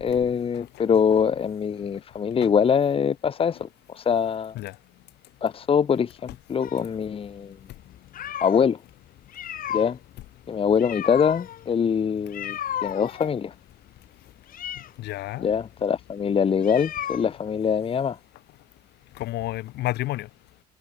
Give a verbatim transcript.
eh, pero en mi familia igual eh, pasa eso. O sea, Ya. pasó, por ejemplo, con mi abuelo, ¿ya? Que mi abuelo, mi tata, él tiene dos familias, Ya. ¿ya? Está la familia legal, que es la familia de mi mamá. Como eh, matrimonio.